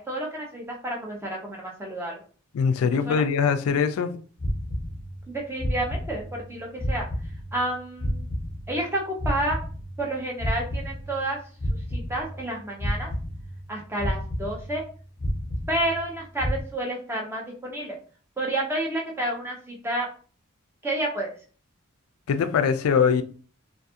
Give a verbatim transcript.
Todo lo que necesitas para comenzar a comer más saludable. ¿En serio Solo, podrías hacer eso? definitivamente, por ti lo que sea. Am, ella está ocupada, por lo general tiene todas sus citas en las mañanas hasta las doce, pero en las tardes suele estar más disponible. Podría pedirle que te haga una cita. ¿Qué día puedes? ¿Qué te parece hoy?